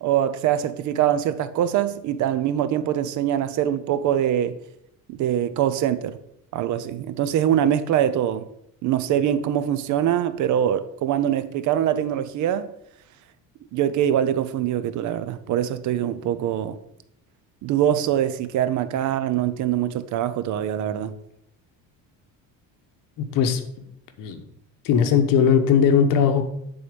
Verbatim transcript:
o que sea certificado en ciertas cosas y al mismo tiempo te enseñan a hacer un poco de, de call center, algo así. Entonces es una mezcla de todo. No sé bien cómo funciona, pero cuando nos explicaron la tecnología, yo quedé igual de confundido que tú, la verdad. Por eso estoy un poco dudoso de si quedarme acá, no entiendo mucho el trabajo todavía, la verdad. Pues, pues, tiene sentido no entender un trabajo